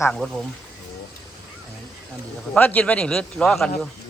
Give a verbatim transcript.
ข้างรถผมโอ้อันนั้นดีครับพักกินไปนี่หรือล้อกันอยู่